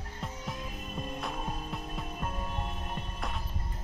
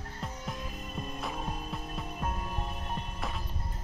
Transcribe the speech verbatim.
(no speech)